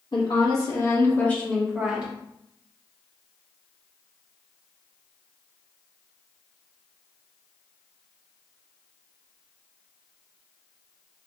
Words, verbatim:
an honest and unquestioning pride.